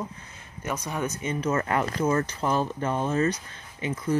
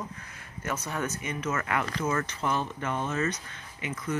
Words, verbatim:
They also have this indoor outdoor twelve dollars, includes